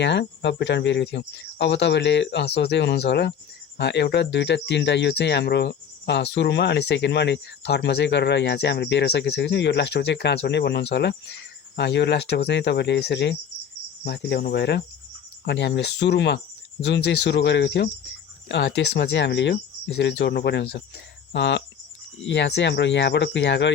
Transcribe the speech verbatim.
यहाँ नब्बे टन बेरेको थियौँ। अब तपाईँले सोच्दै हुनुहुन्छ होला एउटा दुईवटा तिनवटा यो चाहिँ हाम्रो सुरुमा अनि सेकेन्डमा अनि थर्डमा चाहिँ गरेर यहाँ चाहिँ हामीले बेरेर सकिसकेको छौँ। यो लास्टको चाहिँ कहाँ छोड्ने भन्नुहुन्छ होला। यो लास्टको चाहिँ तपाईँले यसरी माथि ल्याउनु भएर अनि हामीले सुरुमा जुन चाहिँ सुरु गरेको थियौँ त्यसमा चाहिँ हामीले यो यसरी जोड्नुपर्ने हुन्छ। यहाँ चाहिँ हाम्रो यहाँबाट यहाँ